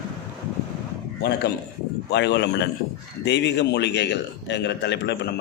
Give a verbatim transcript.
வணக்கம், வாழ்க வளமுடன். தெய்வீக மூலிகைகள் என்கிற தலைப்பில் இப்போ நம்ம